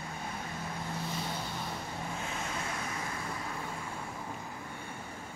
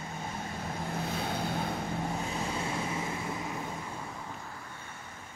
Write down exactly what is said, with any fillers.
(no speech)